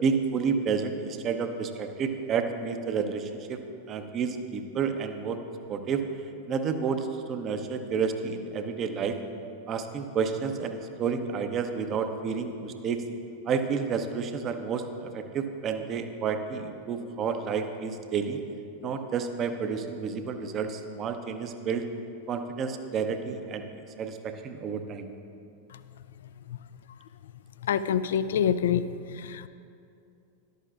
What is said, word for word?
being fully present instead of distracted. That makes the relationship uh, feels deeper and more supportive. Another goal is to nurture curiosity in everyday life, asking questions and exploring ideas without fearing mistakes. I feel resolutions are most effective when they quietly improve how life feels daily, not just by producing visible results. Small changes build confidence, clarity, and satisfaction over time. I completely agree.